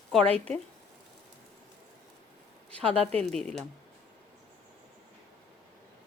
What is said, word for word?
কড়াইতে সাদা তেল দিয়ে দিলাম।